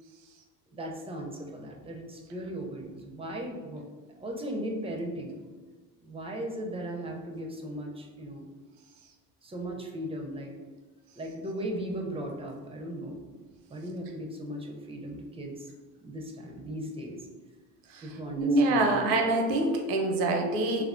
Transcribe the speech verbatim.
That's the answer for that. That it's really overdue. So why? Also, Indian parenting. Why is it that I have to give so much, you know, so much freedom? Like, like the way we were brought up. I don't know. Why do you have to give so much of freedom to kids this time, these days, to, to understand Yeah, things? and I think anxiety